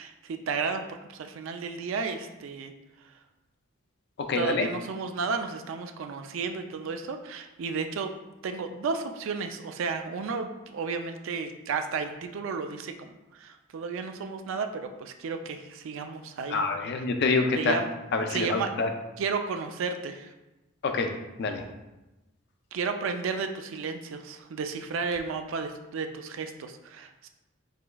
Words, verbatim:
si te agrada, porque pues al final del día, este... Ok, todavía dale. no somos nada, nos estamos conociendo y todo esto. Y de hecho tengo dos opciones. O sea, uno, obviamente, hasta el título lo dice como todavía no somos nada, pero pues quiero que sigamos ahí. A ver, yo te digo qué Se llama, tal. A ver si se le va a llama gustar. Quiero conocerte. Ok, dale. Quiero aprender de tus silencios, descifrar el mapa de, de tus gestos,